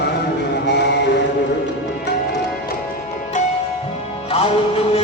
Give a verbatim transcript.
I